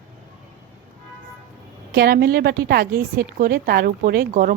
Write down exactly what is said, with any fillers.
ক্যারামেলের বাটিটা আগেই সেট করে তার উপরে গরম